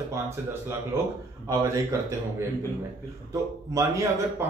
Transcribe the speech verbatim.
पांच से दस लाख लोग आवाजाही करते होंगे एक दिन में। तो मानिए अगर